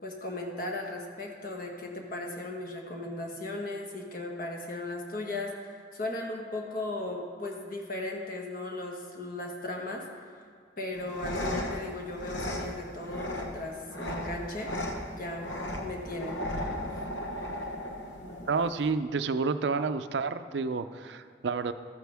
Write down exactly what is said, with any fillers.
pues comentar al respecto de qué te parecieron mis recomendaciones y qué me parecieron las tuyas. Suenan un poco pues diferentes, ¿no? Los, las tramas, pero al final te digo, yo veo series de todo mientras me enganche, ya me tienen. No, sí, de seguro te van a gustar. Digo, la verdad.